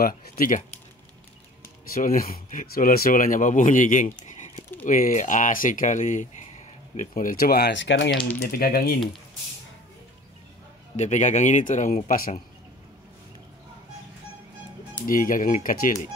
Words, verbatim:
Tiga. Suara-suaranya babunyi, geng. Wih, asik kali. Model. Coba sekarang yang D P gagang ini. D P gagang ini tuh orang mau pasang di gagang kecil.